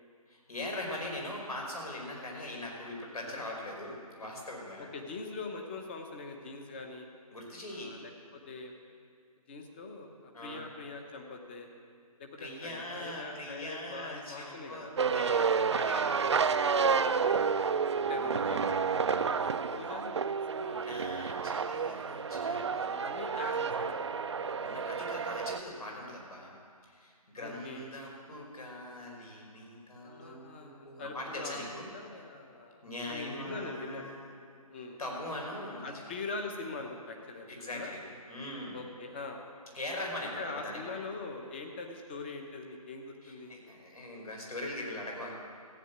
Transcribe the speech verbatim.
AR రెహమాన్‌ని నేను పాత సాంగ్‌లు విన్నాను గానీ, అయి నాకు ఇప్పుడు టచ్ రావట్లేదు వాస్తవంగా. ఓకే. 'జీన్స్‌లో' మంచి మంచి సాంగ్స్ ఉన్నాయి కదా! 'జీన్స్' గాని గుర్తు చెయ్యి. ఆహ్, లేకపోతే 'జీన్స్‌లో' 'ప్రియా ఆ! ప్రియా చంపొద్దే' లేకపోతే 'Priya 'time time Priya time pass' songs ఉన్నాయి కదా! చంపొద్దే' అంటే మన 'జీన్స్' ఆహ్, టూ థౌసండ్ సిక్స్ దాచిందే అన్నీ క్లాసిక్ సాంగ్స్. అవును. అది కాక చిన్నది పాటుంటదబ్బా! ఏంటి? 'గ్రంథపు గాలిని తలుపు' ఆ పాట 'తలుపులు తెలుసా నీకు? కాకుండా' హ్మ్. విన్నాను. న్యాయముగా విన్నాను. హ్మ్. 'తబు' అను అది 'ప్రియురాలు' సినిమా అనుకుంటా యాక్చువల్‌గా కదా! ఎగ్జాక్ట్‌లీ. హ్మ్. ఓకే. ఆ! ఏఆర్ రెహమానే అంటే ఆ పాడింది దాన్ని. సినిమాలో ఏంటది స్టోరీ ఏంటది? నీకేం గుర్తుంది? ఎ ఇంకా స్టోరీలు గిరీలు అడగమాకు.